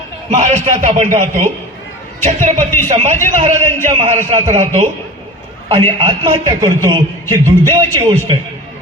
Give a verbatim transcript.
महाराष्ट्रात आपण राहतो, छत्रपती संभाजी महाराजांच्या महाराष्ट्रात राहतो आणि आत्महत्या करतो ही दुर्दैवाची गोष्ट आहे।